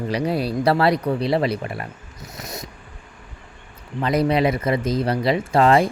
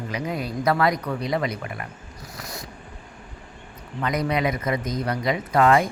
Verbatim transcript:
இல்லைங்க, இந்த மாதிரி கோவிலை வழிபடலாம். மலை மேலே இருக்கிற தெய்வங்கள் தாய்,